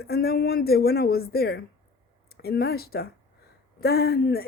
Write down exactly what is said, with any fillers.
And then one day when I was there in Majda, then